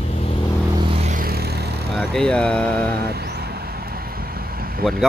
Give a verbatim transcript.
và cái uh, Huỳnh Gốc